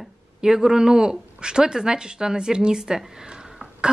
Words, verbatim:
Я говорю, ну, что это значит, что она зернистая?